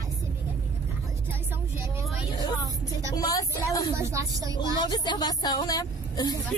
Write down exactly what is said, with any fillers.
Ai, amiga, amiga, carro. Então, eles são gêmeos. Oi, ó. Uma, uma observação, né?